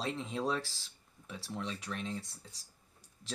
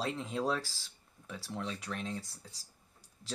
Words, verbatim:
lightning helix, but it's more like draining. It's it's